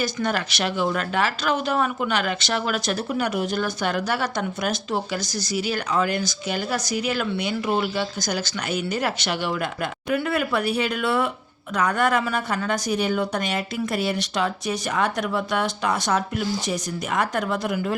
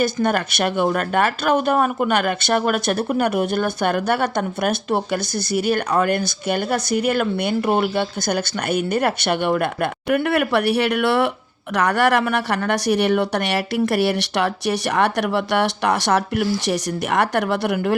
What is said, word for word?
చేస్తున్న రక్ష గౌడ. డాక్టర్ అవుదాం అనుకున్న రక్ష గౌడ చదువుకున్న రోజుల్లో సరదాగా తన ఫ్రెండ్స్తో కలిసి సీరియల్ ఆడియన్స్ కేలగా సీరియల్లో మెయిన్ రోల్గా సెలెక్షన్ అయింది రక్ష గౌడ. రెండు వేల పదిహేడులో రాధారమణ కన్నడ సీరియల్లో తన యాక్టింగ్ కెరియర్ని స్టార్ట్ చేసి ఆ తర్వాత స్టా షార్ట్ ఫిల్మ్ చేసింది. ఆ తర్వాత రెండు వేల